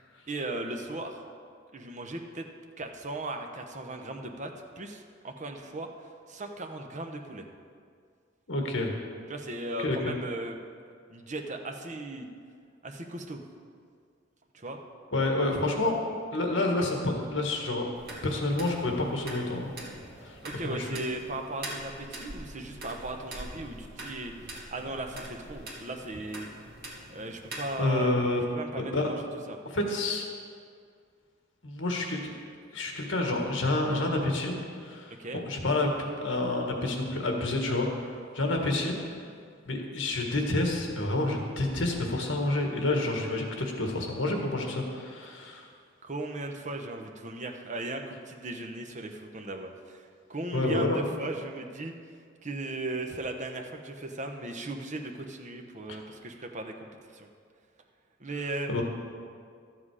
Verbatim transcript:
Et euh, le soir, je vais manger peut-être quatre cents à quatre cent vingt grammes de pâtes, plus, encore une fois, cent quarante grammes de poulet. Ok, Tu vois, c'est ok, euh, quand même ok. euh, une diète assez, assez costaud, tu vois. Ouais, ouais, franchement, là, là, là, ça, pa- là, genre, personnellement, je pourrais pas consommer autant. Ok, Enfin, ouais, je suis. c'est par rapport à ton appétit ou c'est juste par rapport à ton envie où tu te dis, ah non, là, ça fait trop. Là, c'est. euh, je peux pas, je peux pas me Euh, permettre de manger tout ça. bah, en fait, moi, je suis quelqu'un, je suis quelqu'un, genre, j'ai un, j'ai un appétit. Ok, Bon, je parle à un appétit non plus abusé, tu vois. J'ai un appétit, mais je déteste, mais vraiment, je déteste me forcer à manger. Et là, genre, j'imagine que toi, tu dois te forcer à manger pour manger ça. combien de fois j'ai envie de vomir rien qu'au petit déjeuner sur les flocons d'avoine? Ouais, Combien de voilà. fois je me dis que c'est la dernière fois que je fais ça, mais je suis obligé de continuer pour, euh, parce que je prépare des compétitions. Mais Ah euh, bon.